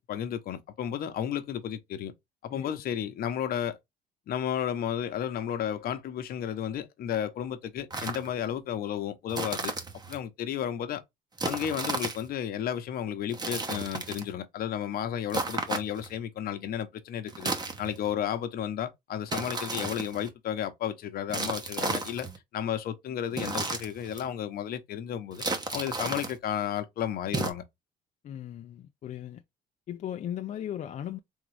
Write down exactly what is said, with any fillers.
பகிர்ந்துக்கணும். அப்பம்போது அவங்களுக்கும் இத பத்தி தெரியும். அப்பம்போது ம். சரி நம்மளோட நம்மளோட மொத அதாவது நம்மளோட கான்ட்ரிபியூஷன்ங்கிறது வந்து இந்த குடும்பத்துக்கு எந்த மாரி அளவுக்கு உதவும், உதவாது அப்படின்னு அவங்களுக்கு தெரிய வரும்போது, அங்கேயே வந்து உங்களுக்கு வந்து எல்லா விஷயமும் அவங்களுக்கு வெளிப்படையா அ தெரிஞ்சுருங்க. அதாவது நம்ம மாசம் எவ்வளோ குடுக்கணும், எவ்வளோ சேமிக்கணும், நாளைக்கு என்னென்ன பிரச்சனை இருக்குது, நாளைக்கு ஒரு ஆபத்துன்னு வந்தா, அத சமாளிக்கிறதுக்கு எவ்வளோ வைப்பு தொகை அப்பா வச்சிருக்காரு, அம்மா வச்சிருக்காங்க, இல்ல நம்ம சொத்துங்கிறது எந்த விஷயத்துல இருக்கு, இதெல்லாம் அவங்க முதல்லயே தெரிஞ்சம்போது, அவங்க இத சமாளிக்க ஆட்களா மாறிருவாங்க. ம். புரியுதுங்க. இப்போ இந்த மாரி ஒரு அனுபவம்